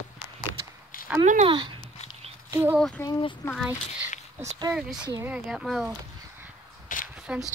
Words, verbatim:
I'm gonna do a little thing with my asparagus here. I got my little fenced